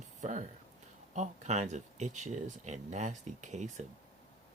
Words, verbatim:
fur. All kinds of itches and nasty case of